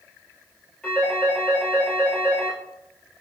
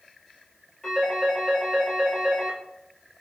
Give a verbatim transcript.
(no speech)